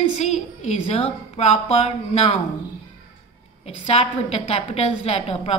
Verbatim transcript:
Agency is a proper noun. It starts with the capital letter.